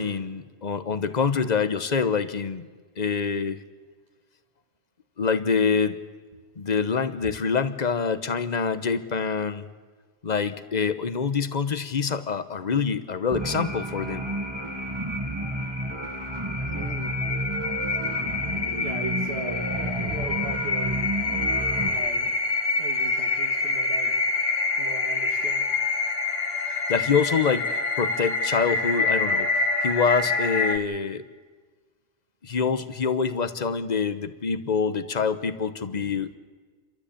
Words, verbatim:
in on, on the countries that I just said, like in uh, like the the Lan- the Sri Lanka, China, Japan, like uh, in all these countries, he's a, a, a really a real example for them. Yeah, it's uh, really popular in um, Asian countries, from what I from what I understand. Yeah, he also like protect childhood. I don't know. He was uh, he also he always was telling the the people, the child people, to be